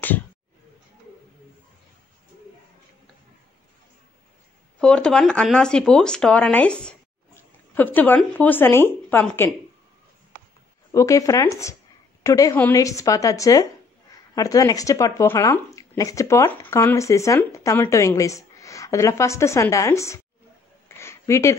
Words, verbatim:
Fourth one, Anasi poo, star anise. Fifth one, Poosani, pumpkin. Okay friends, today home needs பார்த்தாச்சு. அடுத்தது next part போகலாம். Next part, conversation, Tamil to English. அதில் first sentence, வீட்டிற்கு